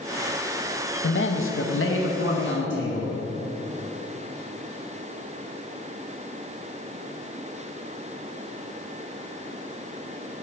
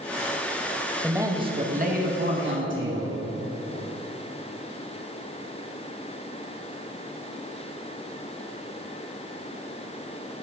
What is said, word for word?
The manuscript lay before me on the table.